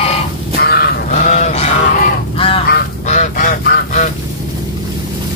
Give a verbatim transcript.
(no speech)